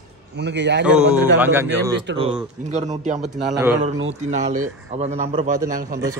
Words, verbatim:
உனக்கு யார் யார் வந்திருக்காங்க இங்க ஒரு நூற்றி ஐம்பத்தி நாலு ஒரு நூற்றி நாலு அப்போ அந்த நம்பரை பார்த்து நாங்கள் சந்தோஷம்